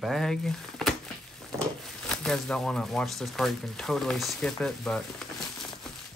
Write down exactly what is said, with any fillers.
bag. If you guys don't want to watch this part, you can totally skip it, but